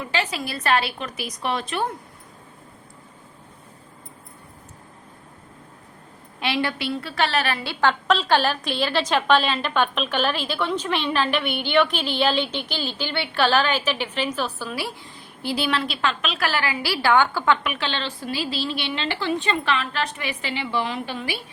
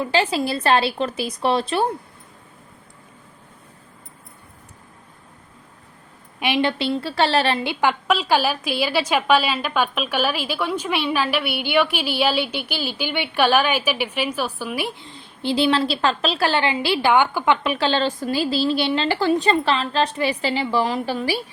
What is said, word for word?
ఉంటే సింగిల్ శారీ కూడా తీసుకోవచ్చు. అండ్ పింక్ కలర్ అండి, పర్పుల్ కలర్. క్లియర్గా చెప్పాలి అంటే పర్పుల్ కలర్. ఇది కొంచెం ఏంటంటే వీడియోకి రియాలిటీకి లిటిల్ బిట్ కలర్ అయితే డిఫరెన్స్ వస్తుంది. ఇది మనకి పర్పుల్ కలర్ అండి, డార్క్ పర్పుల్ కలర్ వస్తుంది. దీనికి ఏంటంటే కొంచెం కాంట్రాస్ట్ వేస్తేనే బాగుంటుంది.